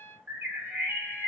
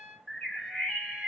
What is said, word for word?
(no speech)